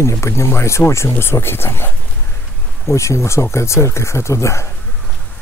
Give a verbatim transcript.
Не поднимается очень высокий там, очень высокая церковь, оттуда